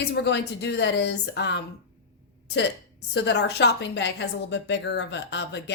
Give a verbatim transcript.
The reason we're going to do that is um, to so that our shopping bag has a little bit bigger of a, of a gap.